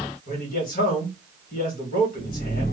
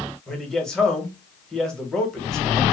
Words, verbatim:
When he gets home, he has the rope in his hand.